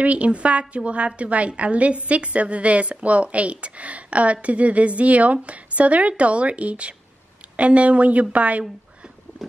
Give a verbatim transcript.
three. In fact, you will have to buy at least six of this, well, eight, uh, to do this deal. So they're a dollar each. And then when you buy